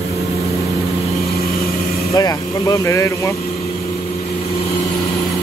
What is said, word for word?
Đây à, con bơm này đây đúng không?